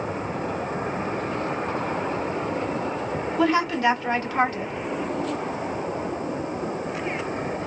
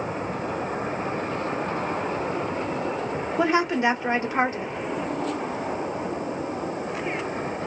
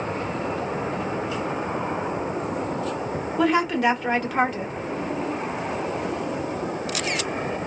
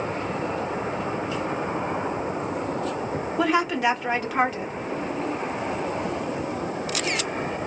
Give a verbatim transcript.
What happened after I departed?